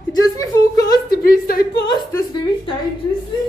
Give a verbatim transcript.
Just before class, the bridge I passed, that's very tight, Drizzly.